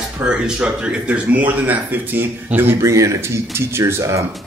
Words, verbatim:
per instructor. If there's more than that fifteen, mm-hmm. then we bring in a te teacher's um,